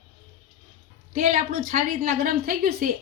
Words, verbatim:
તેલ આપણું સારી રીતના ગરમ થઈ ગયું છે.